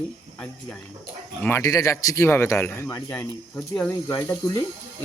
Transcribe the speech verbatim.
আজ যায়নি। মাটিটা যাচ্ছে কিভাবে তাহলে? মাটি যায়নি, সত্যি আমি জলটা তুলি